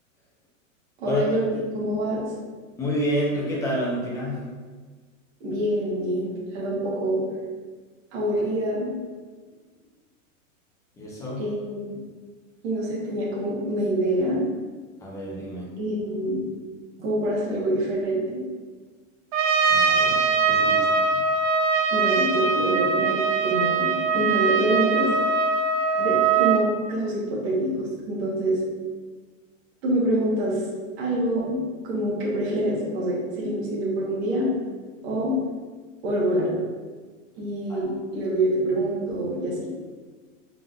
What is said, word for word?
Hola Hola, Jordi, ¿cómo vas? muy bien, ¿tú qué tal, Valentina? Bien, bien. Ando un poco aburrida ¿Y eso? eh, y no sé, tenía como una idea A ver, dime. eh, como para hacer algo diferente. Vale, te escucho. Bueno, yo te voy a poner como un par de preguntas de como casos hipotéticos. Entonces, tú me preguntas algo como que prefieres, no sé, ser invisible por un día o poder volar. Y luego yo te pregunto y así.